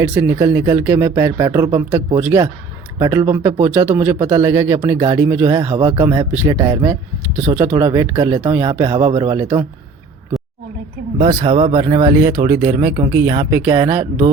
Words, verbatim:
Side से निकल निकल के मैं पेट्रोल पंप तक पहुंच गया। पेट्रोल पंप पे पहुंचा तो मुझे पता लगा कि अपनी गाड़ी में जो है हवा कम है पिछले टायर में, तो सोचा थोड़ा वेट कर लेता हूँ, यहाँ पे हवा भरवा लेता हूँ। बस हवा भरने वाली है थोड़ी देर में, क्योंकि यहाँ पे क्या है ना, दो